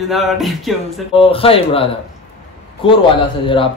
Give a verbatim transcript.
Never did kill. Oh, hi, brother. Kurwa, la se dirab.